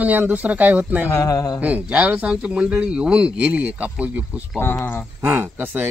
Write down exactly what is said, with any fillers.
आणि दुसरं काय होत नाही. ज्यावेळेस आमची मंडळी येऊन गेली कापूस बिपूस पाहून हा कसं आहे